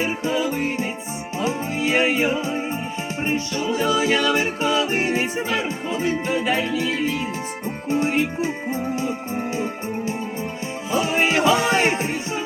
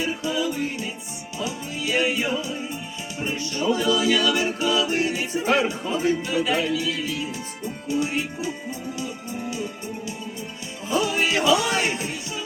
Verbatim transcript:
Верховинець, ой-ой-ой, прийшов доня верховинець, верховин до дальній вінець, кукурі-ку-ку-ку-ку. Ой-ой, прийшов